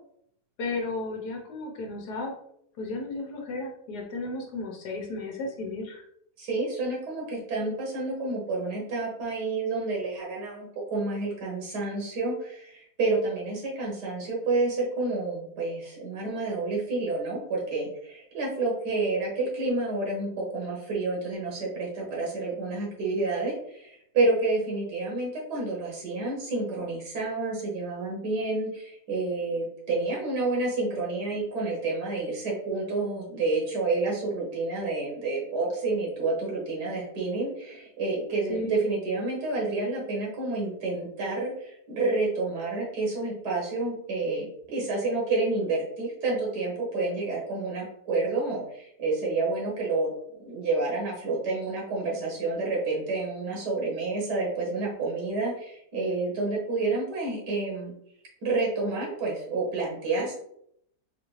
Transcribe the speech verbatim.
pero ya como que nos ha pues ya nos dio flojera, ya tenemos como seis meses sin ir. Sí, suena como que están pasando como por una etapa ahí donde les ha ganado un poco más el cansancio, pero también ese cansancio puede ser como, pues, un arma de doble filo, ¿no? Porque la flojera, que el clima ahora es un poco más frío, entonces no se presta para hacer algunas actividades, pero que definitivamente cuando lo hacían sincronizaban, se llevaban bien, eh, tenían una buena sincronía ahí con el tema de irse juntos. De hecho, él a su rutina de, de boxing y tú a tu rutina de spinning, eh, que de- Sí, definitivamente valdría la pena como intentar retomar esos espacios. Eh, quizás si no quieren invertir tanto tiempo, pueden llegar con un acuerdo. Eh, sería bueno que lo llevaran a flote en una conversación, de repente en una sobremesa, después de una comida, eh, donde pudieran pues em, retomar pues o plantear